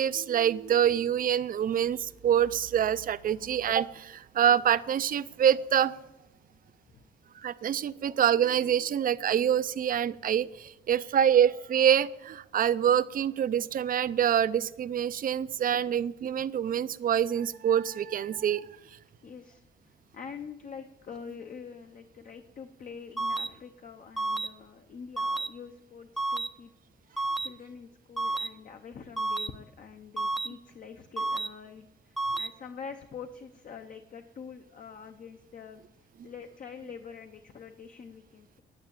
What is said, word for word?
Initiatives like the U N Women's Sports uh, Strategy and uh, partnership with uh, partnership with organizations like I O C and I F I F A are working to discriminate uh, discriminations and implement women's voice in sports. We can say. Yes, and like uh, uh, like right to play in Africa and uh, India use sports to keep children in school and away from labor, and they teach life skill. Uh, it, and somewhere sports is uh, like a tool uh, against the la- child labor and exploitation, we can say.